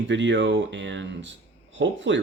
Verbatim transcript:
video and hopefully